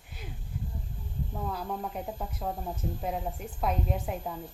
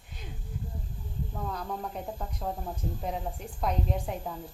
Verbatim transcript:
మా అమ్మమ్మకైతే పక్షవాతం వచ్చింది, పెరాలసిస్. ఫైవ్ ఇయర్స్ అవుతుంది